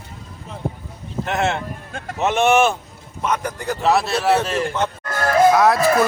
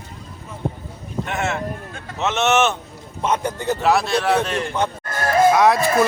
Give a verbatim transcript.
বলো পাতের দিকে আজ